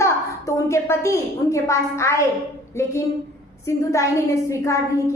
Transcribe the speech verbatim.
तो उनके पति उनके पास आए, लेकिन सिंधुताई ने स्वीकार नहीं किया।